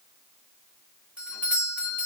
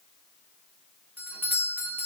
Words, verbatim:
(no speech)